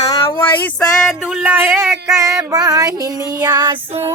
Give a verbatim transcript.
वैसे दुल्हे के बहिनिया सु